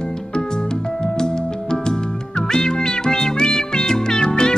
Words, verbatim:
(no speech)